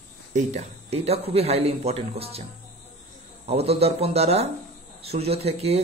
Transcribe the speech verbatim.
এইটা এইটা খুবই হাইলি ইম্পর্টেন্ট কোশ্চেন। অবতল দর্পণ দ্বারা সূর্য থেকে